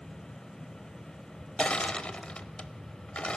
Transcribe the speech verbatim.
(no speech)